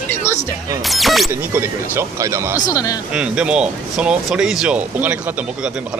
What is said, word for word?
え、マジで？うん。それ言ってにこできるでしょ、替え玉。そうだね。うん。でもそのそれ以上お金かかったの僕が全部払